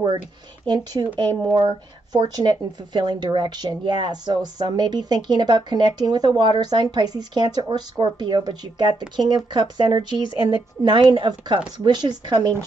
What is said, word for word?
forward into a more fortunate and fulfilling direction. Yeah, so some may be thinking about connecting with a water sign, Pisces, Cancer, or Scorpio, but you've got the King of Cups energies and the Nine of Cups, wishes coming